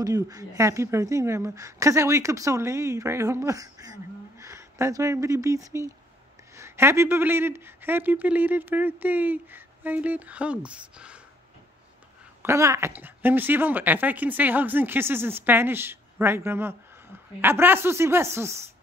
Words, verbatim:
you yes. Happy birthday, Grandma. Because I wake up so late, right, Grandma? Uh-huh. That's why everybody beats me. Happy belated, happy belated birthday, Violet. Hugs. Grandma, let me see if, I'm, if I can say hugs and kisses in Spanish. Right, Grandma? Okay. Abrazos y besos.